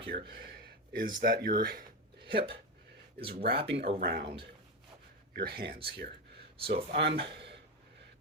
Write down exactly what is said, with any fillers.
here is that your hip is wrapping around your hands here. So if I'm